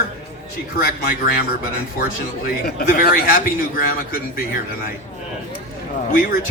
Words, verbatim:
She'd correct my grammar, but unfortunately, the very happy new grandma couldn't be here tonight. We returned